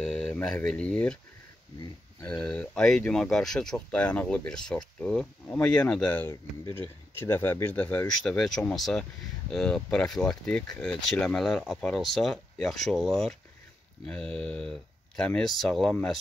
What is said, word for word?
məhv eləyir. Aidiuma qarşı çox dayanıqlı bir sortdur. Amma yenə də bir iki dəfə, bir dəfə, üç dəfə heç olmasa profilaktik çiləmələr aparılsa yaxşı olar. Təmiz, sağlam məhsul